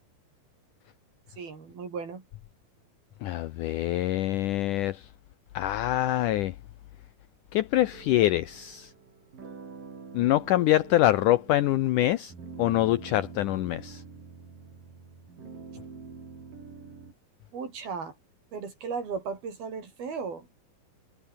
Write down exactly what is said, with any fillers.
Sí, muy bueno. A ver. Ay. ¿Qué prefieres? ¿No cambiarte la ropa en un mes o no ducharte en un mes? Pucha, pero es que la ropa empieza a oler feo.